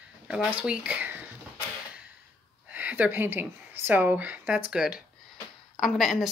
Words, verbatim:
or last week. They're painting, so that's good. I'm gonna end this